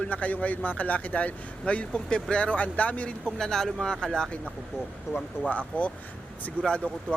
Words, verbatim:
na kayo ngayon mga kalaki dahil ngayon pong Pebrero, ang dami rin pong nanalo mga kalaki. Naku po, tuwang-tuwa ako. Sigurado ko tuwang